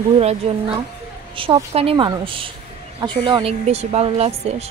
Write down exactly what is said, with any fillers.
ঘোরার জন্য সবখানে মানুষ আসলে অনেক বেশি ভালো লাগছে।